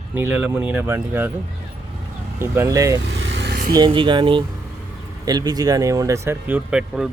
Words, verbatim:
నీళ్ళలో మునిగిన బండి కాదు. ఈ బండ్లే సిఎన్జి కానీ ఎల్పిజి కానీ ఏమి ఉండదు సార్, ప్యూర్ పెట్రోల్